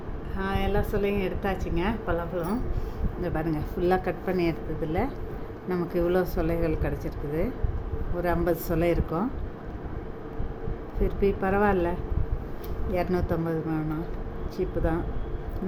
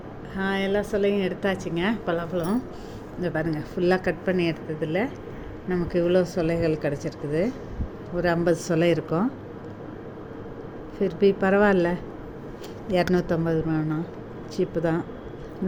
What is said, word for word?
எல்லா சொல்லையும் எடுத்தாச்சுங்க. பலாப்பழம் இந்த பாருங்கள், ஃபுல்லாக கட் பண்ணி எடுத்ததில் நமக்கு இவ்வளோ சொலைகள் கிடச்சிருக்குது. ஒரு ஐம்பது சொலை இருக்கும். திருப்பி பரவாயில்ல, இரநூத்தம்பது வேணும், சீப்பு தான்.